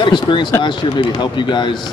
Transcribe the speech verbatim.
That experience last year maybe help you guys